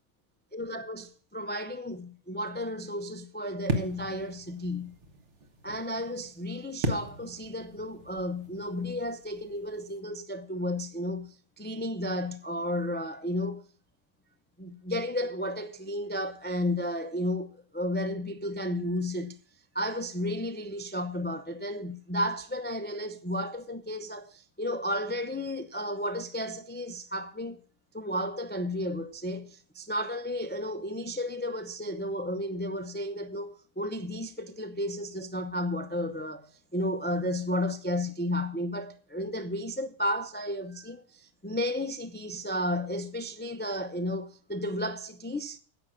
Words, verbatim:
you know, that was providing water resources for the entire city. And I was really shocked to see that no, uh, nobody has taken even a single step towards, you know, cleaning that, or uh, you know, getting that water cleaned up, and uh, you know, uh, wherein people can use it. I was really really shocked about it, and that's when I realized, what if in case, uh, you know, already uh, water scarcity is happening throughout the country, I would say. It's not only, you know, initially they would say, they were, I mean, they were saying that no, only these particular places does not have water, uh, you know, uh, there's water scarcity happening. But in the recent past, I have seen many cities, uh, especially the, you know, the developed cities,